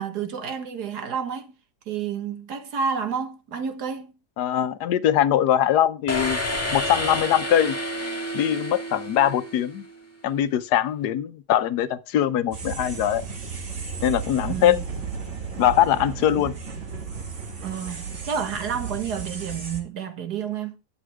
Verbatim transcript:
À, từ chỗ em đi về Hạ Long ấy thì cách xa lắm không? Bao nhiêu cây? Ờ, em đi từ Hà Nội vào Hạ Long thì một trăm năm mươi lăm cây, đi mất khoảng ba bốn tiếng. Em đi từ sáng đến tạo đến đấy là trưa mười một mười hai giờ đấy, nên là cũng nắng phết, và phát là ăn trưa luôn. Ờ, thế ở Hạ Long có nhiều địa điểm đẹp để đi không em?